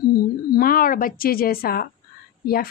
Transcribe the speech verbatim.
माँ और बच्चे जैसा या